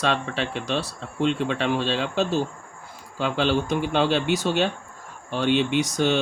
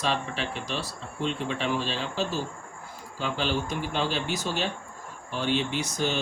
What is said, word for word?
सात बटा के दस और कुल के बटा में हो जाएगा आपका दो। तो आपका लघुत्तम कितना हो गया, बीस हो गया। और ये बीस